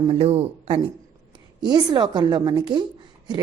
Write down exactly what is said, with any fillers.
అని. ఈ శ్లోకంలో మనకి